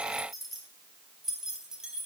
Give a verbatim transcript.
(no speech)